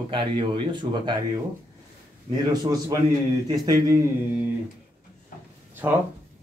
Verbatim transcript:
कार्य हो, यो शुभ कार्य हो। मेरो सोच पनि त्यस्तै नै छ।